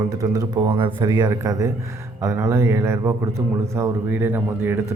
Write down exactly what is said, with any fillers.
வந்துட்டு வந்துட்டு போவாங்க, அது சரியாக இருக்காது. அதனால் ஏழாயிரரூபா கொடுத்து முழுசாக ஒரு வீடே நம்ம வந்து எடுத்து